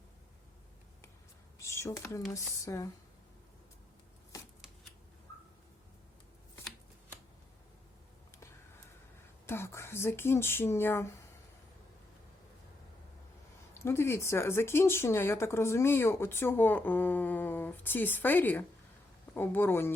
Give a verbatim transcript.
Що принесе? Так, закінчення. Ну, дивіться, закінчення, я так розумію, оцього в цій сфері оборонній.